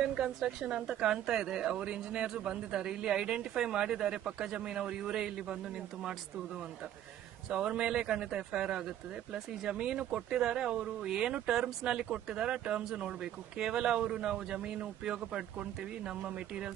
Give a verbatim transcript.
Construction ಅಂತ ಕಾಣ್ತಾ ಇದೆ. ಅವ್ರ ಇಂಜಿನಿಯರ್ಸ್ ಬಂದಿದ್ದಾರೆ, ಇಲ್ಲಿ ಐಡೆಂಟಿಫೈ ಮಾಡಿದ್ದಾರೆ ಪಕ್ಕ ಜಮೀನವ್ರು ಇವರೇ ಇಲ್ಲಿ ಬಂದು ನಿಂತು ಮಾಡಿಸ್ತುದು ಅಂತ. ಸೊ ಅವ್ರ ಮೇಲೆ ಖಂಡಿತ ಎಫ್ಐಆರ್ ಆಗುತ್ತದೆ. ಪ್ಲಸ್ ಈ ಜಮೀನು ಕೊಟ್ಟಿದ್ದಾರೆ, ಅವರು ಏನು ಟರ್ಮ್ಸ್ ನಲ್ಲಿ ಕೊಟ್ಟಿದ್ದಾರೆ ಆ ಟರ್ಮ್ಸ್ ನೋಡಬೇಕು. ಕೇವಲ ಅವರು ನಾವು ಜಮೀನು ಉಪಯೋಗ ಪಡ್ಕೊಂತೀವಿ, ನಮ್ಮ ಮೆಟೀರಿಯಲ್